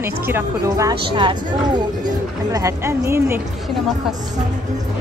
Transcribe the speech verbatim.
Egy kirakodó vásár, ó, meg lehet enni, inni, finomakat.